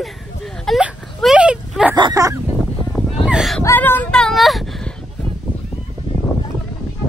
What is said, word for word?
Ala, wait! Parang tanga.